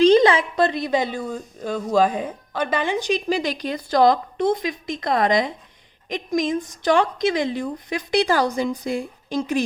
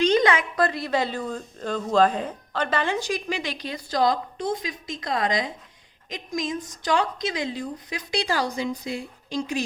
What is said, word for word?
three lakh पर revalue हुआ है और बैलेंस शीट में देखिए स्टॉक टू फिफ्टी का आ रहा है, इट मीन्स स्टॉक की वैल्यू फिफ्टी थाउजेंड से इंक्रीज